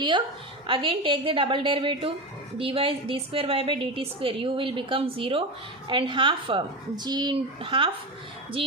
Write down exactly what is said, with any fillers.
Clear? Again take the double derivative. dy d square y by dt square u will become zero and half uh, g in half g